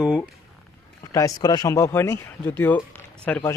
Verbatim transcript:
তো টাচ করা সম্ভব হয়নি, যদিও চারপাশে